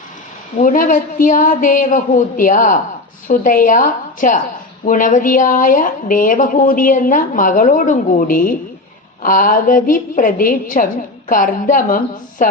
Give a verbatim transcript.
ഗുണവത്യാ ദേവഹൂത്യ സുതയാ ച ഗുണവതിയായ ദേവഹൂതി എന്ന മകളോടും കൂടി ആഗതി പ്രതീക്ഷം കർദമം